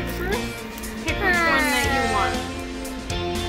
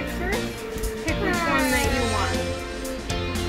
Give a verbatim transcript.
Pick one that you want.